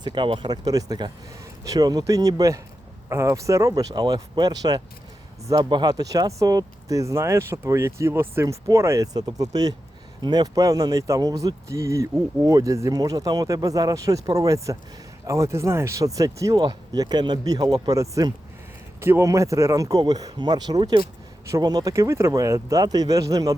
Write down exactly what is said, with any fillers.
Цікава характеристика, що ну ти ніби а, все робиш, але вперше за багато часу ти знаєш, що твоє тіло з цим впорається. Тобто ти не впевнений там у взутті, у одязі, може там у тебе зараз щось порветься. Але ти знаєш, що це тіло, яке набігало перед цим кілометри ранкових маршрутів, що воно таки витримає. Да? Ти йдеш з ним на